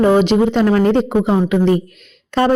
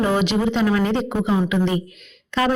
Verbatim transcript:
జిగురుతనం అనేది ఎక్కువగా ఉంటుంది. కాబట్టి